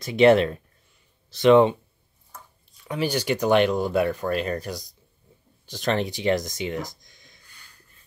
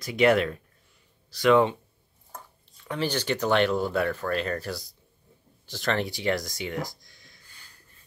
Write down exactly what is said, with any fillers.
together. So let me just get the light a little better for you here, because just trying to get you guys to see this.